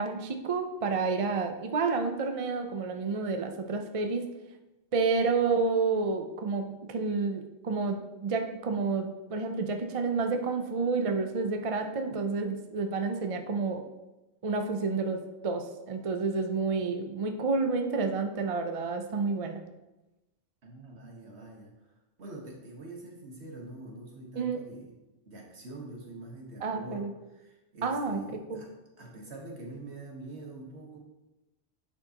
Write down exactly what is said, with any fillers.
un chico para ir a, igual a un torneo como lo mismo de las otras ferias, pero como que, el- como, ya, como por ejemplo Jackie Chan es más de Kung Fu y la Russo es de karate, entonces les van a enseñar como una fusión de los dos, entonces es muy, muy cool, muy interesante, la verdad, está muy buena. Ah, vaya, vaya. Bueno, te, te voy a ser sincero, no, no soy tanto Mm, de, de acción, yo soy más de ah, terror. ok. Ah, qué Este, cool. a, a pesar de que a mí me da miedo un poco,